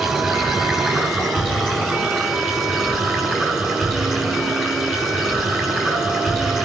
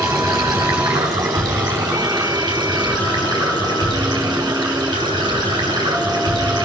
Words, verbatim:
(no speech)